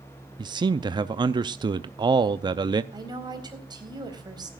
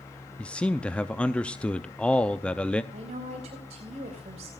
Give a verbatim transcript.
He seemed to have understood all that Ale- I know I took to you at first